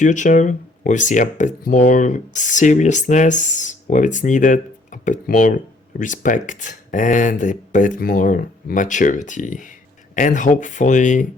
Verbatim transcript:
future. We see a bit more seriousness where it's needed, a bit more respect, and a bit more maturity. And hopefully